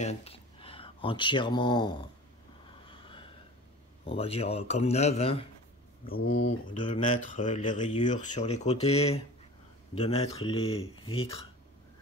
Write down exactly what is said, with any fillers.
entièrement, on va dire comme neuve, hein, ou de mettre les rayures sur les côtés, de mettre les vitres